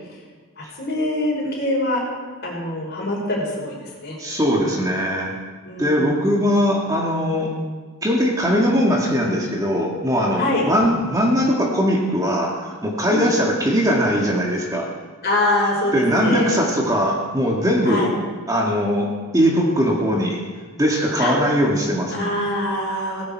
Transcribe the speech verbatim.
集める系は、あの、ハマったらすごいですね。そうですね。で、うん。僕は、あの、基本的に紙の本が好きなんですけど、もう、あの、はい。まん漫画とかコミックは、もう買い出したうん。らキリがないじゃないですか。ああ、そうでで、何百すね。冊とか、もう全部、はい。あの、e-book の方にでしか買わないようにしてますね。ああ、わ